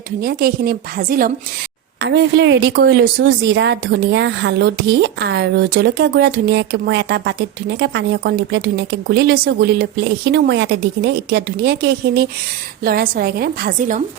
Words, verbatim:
ধুনীয়াকৈ এইখিনি ভাজি ল'ম আৰু এইফালে ৰেডি কৰি লৈছোঁ জিৰা ধনিয়া হালধি আৰু জলকীয়া গুড়া ধুনীয়াকৈ মই এটা বাটিত ধুনীয়াকৈ পানী অকণ দি পেলাই ধুনীয়াকৈ গুলি লৈছোঁ গুলি লৈ পেলাই এইখিনিও মই ইয়াতে দি কিনে এতিয়া ধুনীয়াকৈ এইখিনি লৰাই চৰাই কিনে ভাজি ল'ম